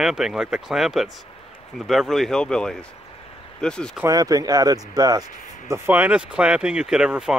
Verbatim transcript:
clamping like the Clampetts from the Beverly Hillbillies. This is clamping at its best. The finest clamping you could ever find.